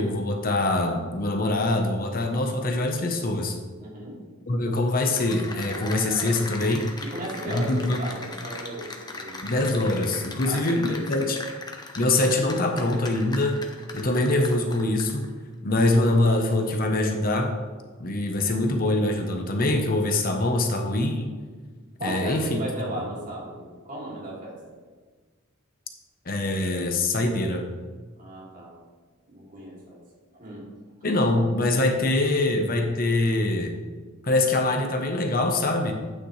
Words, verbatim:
eu vou botar meu namorado, vou botar, nossa, vou botar de várias pessoas. Vamos ver como vai ser, é, como vai ser sexta também. E começa que horas o churrasco? Começa a hora do, Dez do... horas. Ah, Inclusive, meu beleza. set, meu set não tá pronto ainda. Eu tô meio nervoso com isso. Mas meu namorado falou que vai me ajudar. E vai ser muito bom ele me ajudando também, que eu vou ver se tá bom, se tá ruim. Qual É, festa que vai ter enfim, lá no sábado? Qual o nome da festa? é, saideira. Ah, tá. Não conheço essa. Hum. E não, mas vai ter, vai ter. Parece que a line tá bem legal, sabe?